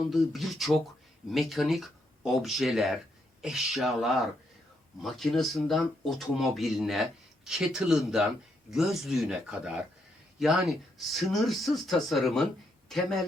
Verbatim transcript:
birçok mekanik objeler, eşyalar, makinesinden otomobiline, kettle'ından gözlüğüne kadar, yani sınırsız tasarımın temel